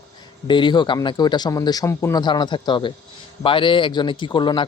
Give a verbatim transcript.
দেরি হোক, আপনাকে ওইটা সম্বন্ধে সম্পূর্ণ ধারণা থাকতে হবে। বাইরে একজনে কী করলো না